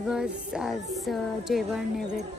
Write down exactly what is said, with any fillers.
बस आज जेवण नैवेद्य